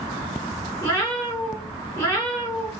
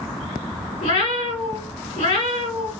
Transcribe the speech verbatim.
Meow. Meow.